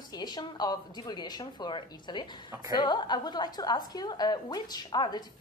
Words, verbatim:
Association of Divulgation for Italy. Okay. So I would like to ask you, uh, which are the